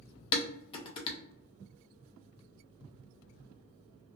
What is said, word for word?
(no speech)